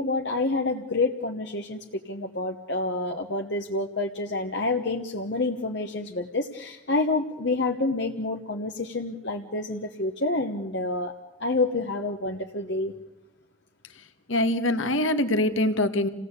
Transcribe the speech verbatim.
What I had a great conversation speaking about uh, about this work cultures, and I have gained so many informations with this. I hope we have to make more conversation like this in the future, and uh, I hope you have a wonderful day. Yeah, even I had a great time talking